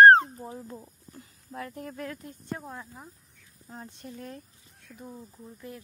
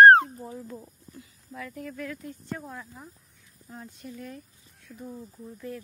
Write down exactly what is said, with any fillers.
কি বলবো, বাড়ি থেকে বেরোতে ইচ্ছে করে না। আমার ছেলে শুধু ঘুরবে